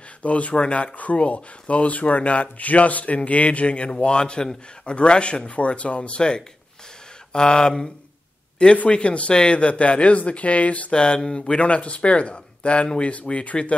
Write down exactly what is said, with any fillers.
those who are not cruel, those who are not just engaging in wanton aggression for its own sake. Um, if we can say that that is the case, then we don't have to spare them. Then we, we treat them